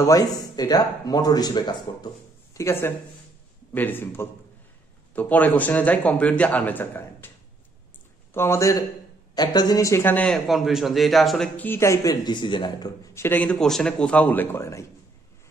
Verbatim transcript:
Otherwise এটা motor হিসেবে কাজ করতো। ঠিক আছে, ভেরি সিম্পল। তো পরে কোশ্চেনে যাই, কম্পিউট দি আর্মেচার কারেন্ট। তো আমাদের একটা জিনিস এখানে কনফিউশন যে এটা আসলে কি টাইপের ডিসি জেনারেটর, সেটা কিন্তু কোশ্চেনে কোথাও উল্লেখ করে নাই।